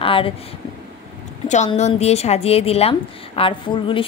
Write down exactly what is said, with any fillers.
আর চন্দন দিয়ে সাজিয়ে দিলাম আর ফুলগুলি